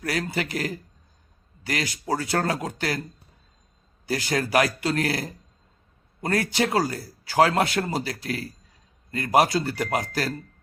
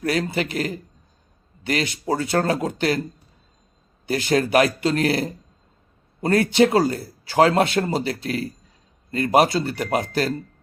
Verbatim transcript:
প্রেম থেকে দেশ পরিচালনা করতেন, দেশের দায়িত্ব নিয়ে উনি ইচ্ছে করলে ছয় মাসের মধ্যে একটি নির্বাচন দিতে পারতেন।